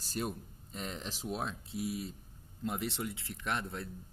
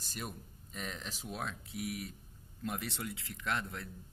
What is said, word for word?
seu é, é suor que, uma vez solidificado, vai